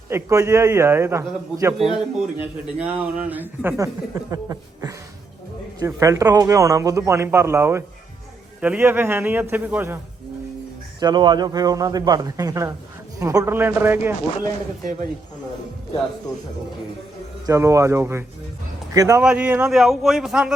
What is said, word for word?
ਇੱਕੋ ਜਿਹਾ ਹੀ ਆ ਇਹ ਤਾਂ ਚੱਪੂ ਭੂਰੀਆਂ ਛੱਡੀਆਂ ਉਹਨਾਂ ਨੇ ਫਿਲਟਰ ਹੋ ਕੇ ਆਉਣਾ ਬੁੱਧੂ ਪਾਣੀ ਭਰ ਲਾ ਓਏ ਚਲੀਏ ਫੇ ਹੈ ਨਹੀਂ ਇੱਥੇ ਵੀ ਕੁਛ ਚਲੋ ਆ ਜਾਓ ਫੇ ਉਹਨਾਂ ਦੇ ਵੜ ਦੇਣਾ ਵੋਟਰਲੈਂਡ ਰਹਿ ਗਿਆ ਵੋਟਰਲੈਂਡ ਕਿੱਥੇ ਭਾਜੀ ਚਾਰ ਸਟੋਰ ਓਕੇ ਚਲੋ ਆ ਜਾਓ ਫੇ ਕਿਦਾਂ ਭਾਜੀ ਇਹਨਾਂ ਦੇ ਆਊ ਕੋਈ ਪਸੰਦ